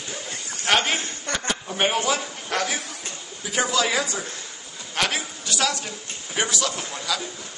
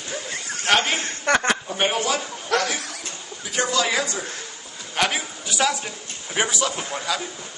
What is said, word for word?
Have you? A male one? Have you? Be careful how you answer. Have you? Just asking. Have you ever slept with one? Have you?